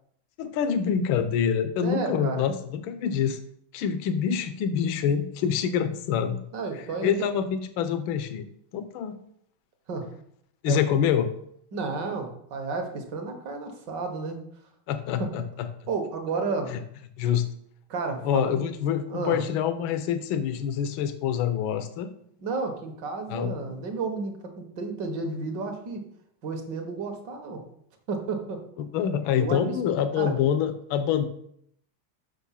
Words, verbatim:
Você tá de brincadeira? Eu nunca, É, cara. nossa, nunca vi disso. Que, que bicho, que bicho, hein? Que bicho engraçado. Ah, eu Ele conheço. tava a fim de fazer um peixinho. Então tá. E você É, comeu? não, ai, ai, fiquei esperando a carne assada, né? Ou, agora, Justo. cara, Ó, eu vou, te- falando. vou Ah, compartilhar uma receita de ceviche. Não sei se sua esposa gosta. não, aqui em Tá? casa, nem meu menino que tá com trinta dias de vida, eu acho que vou esse nem não gostar, não. Ah, Eu vai me então esper... Cara, abandona, aban-